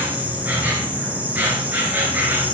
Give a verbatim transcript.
(no speech)